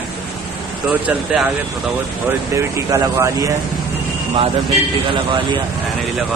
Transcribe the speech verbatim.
तो चलते आगे थोड़ा बहुत। और भी टीका लगवा लिया है, माधव ने भी टीका लगवा लिया, मैंने भी लगवा